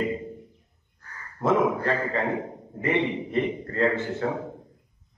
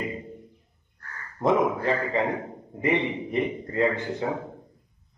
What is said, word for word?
म्हणून या ठिकाणी डेली हे क्रियाविशेषण